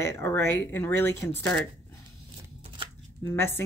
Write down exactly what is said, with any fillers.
it, all right, and really can start messing